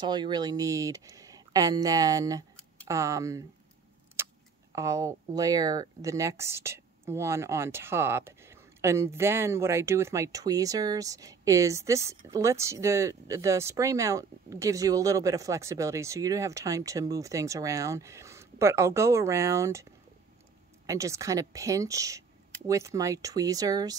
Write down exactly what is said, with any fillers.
all you really need. And then um, I'll layer the next one on top. And then what I do with my tweezers is this lets the the spray mount gives you a little bit of flexibility, so you do have time to move things around. But I'll go around and just kind of pinch with my tweezers